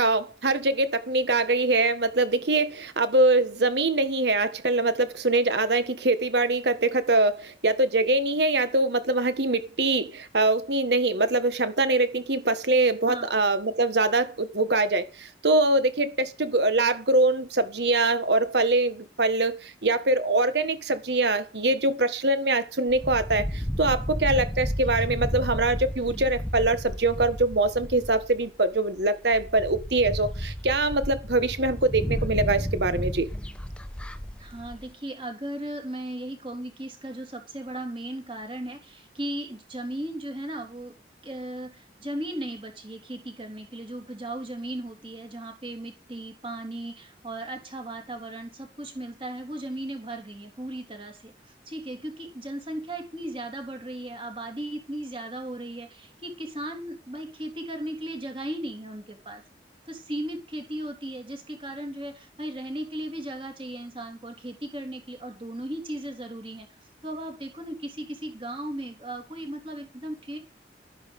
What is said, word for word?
अ, हर जगह तकनीक आ गई है मतलब देखिए अब ज़मीन नहीं है आजकल मतलब सुने ज़्यादा है कि खेती-बाड़ी करते खत या तो जगह नहीं है या तो मतलब वहाँ की मिट्टी अ, उतनी नहीं मतलब क्षमता नहीं रखती कि फसलें बहुत हाँ। अ, मतलब ज़्यादा उ उगाया जाए। तो देखिए टेस्ट ग लैब ग्रोन सब्जियाँ और फलें फल या फिर ऑर्गेनिक सब्जियाँ ये जो प्रचलन में आज सुनने को आता है, तो आपको क्या लगता है इसके बारे में? मतलब हमारा जो फ्यूचर है फल और सब्जियों का जो मौसम के हिसाब से भी प जो लगता है ब उगती है सो क्या मतलब भविष्य में हमको देखने को मिलेगा इसके बारे में? जी। हाँ, देखिए अगर मैं यही कहूँगी कि इसका जो सबसे बड़ा मेन कारण है कि ज़मीन जो है ना वो अ, ज़मीन नहीं बची है खेती करने के लिए, जो उपजाऊ ज़मीन होती है जहाँ पे मिट्टी, पानी और अच्छा वातावरण सब कुछ मिलता है, वो ज़मीनें भर गई हैं पूरी तरह से, ठीक है? क्योंकि जनसंख्या इतनी ज़्यादा बढ़ रही है, आबादी इतनी ज़्यादा हो रही है कि किसान भाई खेती करने के लिए जगह ही नहीं है उनके पास। तो सीमित खेती होती है जिसके कारण जो है भाई रहने के लिए भी जगह चाहिए इंसान को और खेती करने के लिए और दोनों ही चीज़ें ज़रूरी हैं। तो अब आप देखो ना किसी-किसी गाँव में अ, कोई मतलब एकदम ठे